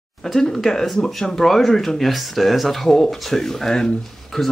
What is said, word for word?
I didn't get as much embroidery done yesterday as I'd hoped to, um, because